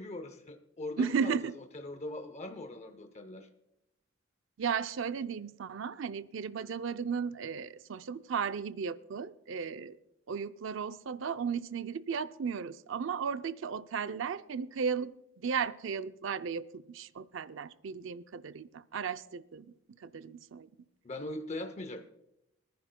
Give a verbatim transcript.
orası. Orada mı kalacağız? Otel orada va- var mı oralarda oteller? Ya şöyle diyeyim sana, hani peri bacalarının e, sonuçta bu tarihi bir yapı. E, oyuklar olsa da onun içine girip yatmıyoruz. Ama oradaki oteller hani kayalık, diğer kayalıklarla yapılmış oteller bildiğim kadarıyla, araştırdığım kadarını söyleyeyim. Ben Oyuk'ta yatmayacak.